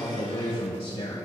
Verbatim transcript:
away from the staring.